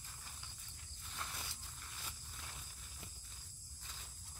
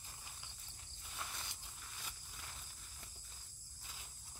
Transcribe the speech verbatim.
(no speech)